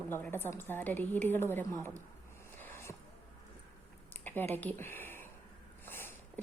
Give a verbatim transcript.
അവരുടെ സംസാര രീതികൾ വരെ മാറുന്നു. ഇടയ്ക്ക്